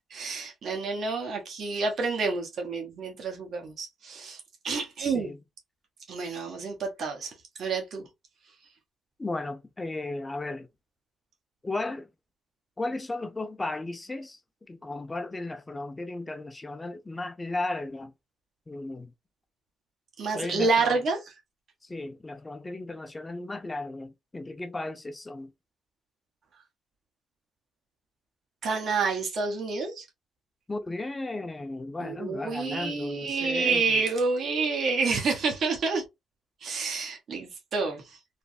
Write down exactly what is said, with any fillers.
No, no, no, aquí aprendemos también mientras jugamos. Sí. Bueno, vamos empatados. Ahora tú. Bueno, eh, a ver, ¿cuál, ¿cuáles son los dos países que comparten la frontera internacional más larga del mundo? ¿Más ¿Cuál es la fron- larga? Sí, la frontera internacional más larga. ¿Entre qué países son? ¿Canadá y Estados Unidos? Muy bien, bueno, me va ganando. no sé. Uy, uy. Listo.